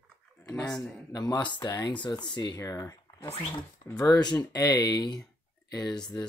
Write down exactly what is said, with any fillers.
And Mustang. then the Mustangs, let's see here. Version A is this